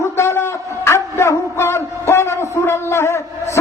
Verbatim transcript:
আন্নাহু ক্বাল ক্বালা রাসূলুল্লাহ